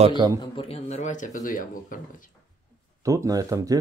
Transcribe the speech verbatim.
Бурьян нарвать, а пойду яблоко рвать. Тут, на этом дереве?